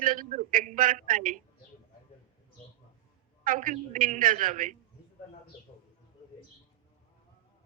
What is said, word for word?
যদি একবার খাই তাও কিন্তু দিনটা যাবে।